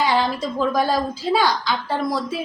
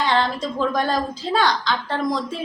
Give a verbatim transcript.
আর আমি তো ভোরবেলা উঠে না আটটার মধ্যে